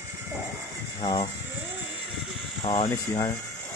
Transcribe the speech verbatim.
好，好，你喜欢。